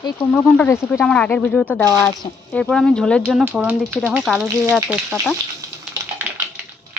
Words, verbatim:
এই কুমড়ো ঘন্ট রেসিপিটা আমার আগের ভিডিওতে দেওয়া আছে। এরপর আমি ঝোলের জন্য ফোড়ন দিচ্ছি। দেখো কালো জিরা আর তেজপাতা।